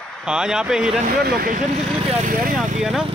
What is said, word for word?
हाँ यहाँ पे हिरन भी, और लोकेशन कितनी प्यारी है यहाँ की, है ना।